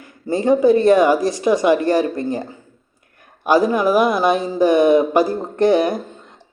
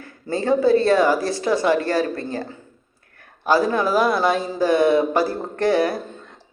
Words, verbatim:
மிகப்பெரிய அதிர்ஷ்டசாலியாக இருப்பீங்க. அதனால தான் நான் இந்த பதிவுக்கு